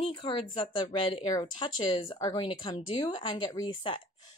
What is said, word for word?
Any cards that the red arrow touches are going to come due and get reset.